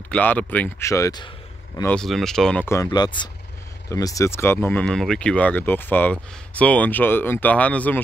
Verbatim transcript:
Geladen bringt gescheit. Und außerdem ist da auch noch kein Platz. Da müsst ihr jetzt gerade noch mit dem Ricky-Wagen durchfahren. So, und, und da sind wir